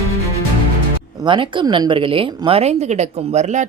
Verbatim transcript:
வணக்கம் நண்பர்களே, மறைந்து கிடக்கும் வரலாற்று